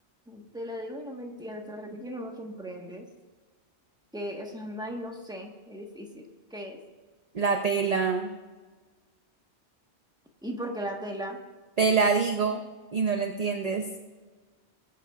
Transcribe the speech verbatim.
Te lo digo y no me entiendes, te lo repito y no me comprendes. Que, o sea, ay, no sé, es difícil. ¿Qué es? La tela. ¿Y por qué la tela? Te la digo y no la entiendes.